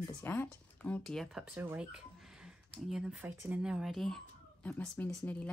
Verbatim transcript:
As yet. Oh dear, pups are awake. I can hear them fighting in there already. That must mean it's nearly